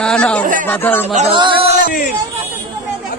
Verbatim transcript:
না না মাথার মাথা